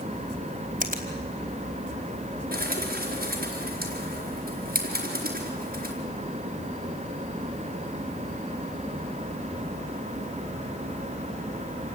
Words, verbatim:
(no speech)